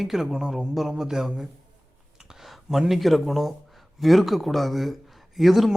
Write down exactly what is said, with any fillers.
மன்னிக்கிற குணம் ரொம்ப ரொம்ப தேவைங்க. மன்னிக்கிற குணம், வெறுக்கக்கூடாது, எதிர்மறை